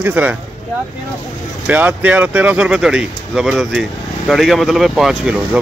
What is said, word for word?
किस तरह है प्याज तेरह तेरह सौ रुपये तड़ी, ज़बरदस्त जी। तड़ी का मतलब है पाँच किलो।